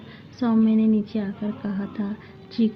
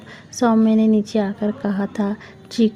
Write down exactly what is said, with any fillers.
सौ मैंने नीचे आकर कहा था, चीकू